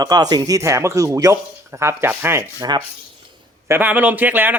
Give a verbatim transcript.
แล้วก็สิ่งที่แถมก็คือหูยกนะครับจัดให้นะครับสายพานพัดลมเช็คแล้ว